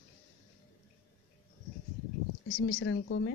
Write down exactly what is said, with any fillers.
इस मिश्रण को मैं